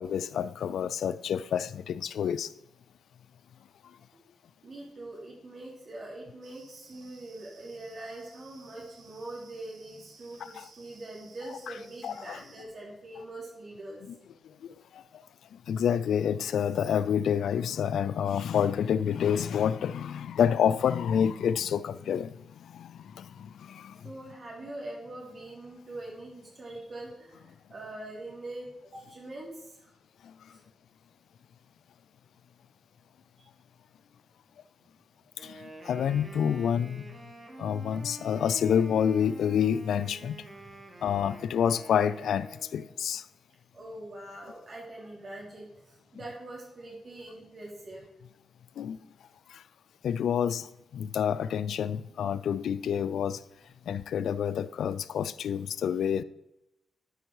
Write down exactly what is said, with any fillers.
Always uncover such uh, fascinating stories. Me too. It makes uh, it makes you real- realize how much more there is to history than just the big battles and famous leaders. Exactly, it's uh, the everyday lives uh, and uh, forgetting details what that often make it so compelling. So, have you ever been to any historical uh, reenactments? I went to one uh, once a, a Civil War re- reenactment. Uh, it was quite an experience. Oh wow, I can imagine. That was pretty impressive. It was the attention uh, to detail was incredible. The cos- costumes, the way